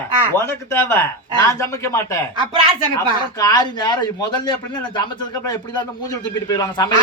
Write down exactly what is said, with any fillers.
உனக்கு தேவை, நான் சமைக்க மாட்டேன். அப்புறம் சமைப்பா காரி நேரம் முதல்ல எப்படின்னா நான் சமைச்சதுக்கு அப்புறம் எப்படிதான் மூஞ்சி துப்பிட்டு போயிருவாங்க சமையல்.